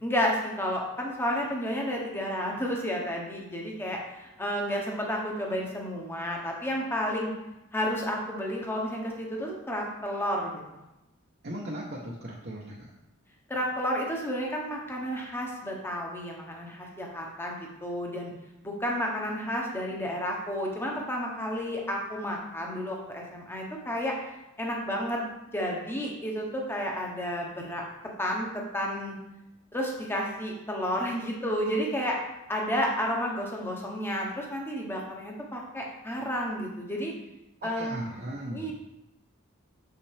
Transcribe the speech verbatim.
Enggak sih kalau kan soalnya penjualnya ada tiga ratus ya tadi, jadi kayak, eee, nggak sempet aku cobain semua, tapi yang paling harus aku beli kalau misalnya ke situ tuh kerak telur gitu. Emang kenapa tuh kerak telurnya, Kak? Kerak telur itu sebenarnya kan makanan khas Betawi ya, makanan khas Jakarta gitu, dan bukan makanan khas dari daerahku. Cuman pertama kali aku makan dulu waktu S M A itu kayak enak banget. Jadi itu tuh kayak ada berak ketan ketan terus dikasih telur gitu. Jadi kayak ada aroma gosong-gosongnya, terus nanti dibakarnya tuh pakai arang gitu. Jadi, Pakai eee, arang? i